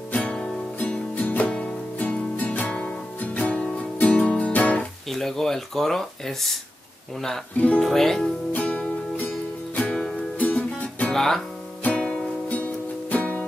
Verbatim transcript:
Y luego el coro es una re, la,